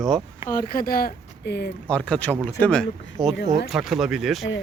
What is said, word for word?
Arkada e, arkada çamurluk, çamurluk değil mi? O, o takılabilir. Evet.